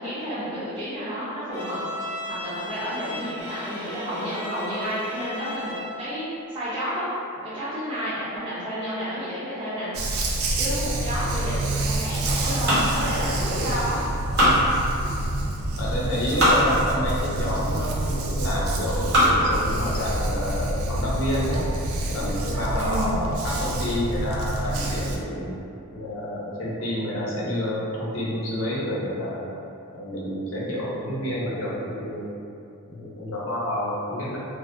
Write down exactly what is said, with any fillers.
kiếm thêm một cái vị trí nào đó nó phù hợp. Hoặc là thật ra ở thời điểm hiện tại thì mình thấy hầu như hầu như ai cũng nêu đó là một cái side job á, một cái job thứ hai, bạn muốn làm trainer làm cái gì để kiếm thêm nè. Chứ một job bây giờ thì công nghệ nổi lên nó rất là rủi ro á. Bạn nên thấy trong này cái nhóm làm kiểu hoặc là cộng tác viên là mình sẽ vào các công ty người ta trên team người ta sẽ đưa thông tin dưới rồi là mình giới thiệu ứng viên và được nhóm hoa hồng, không biết bạn